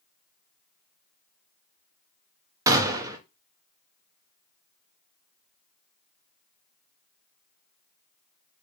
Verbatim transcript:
(no speech)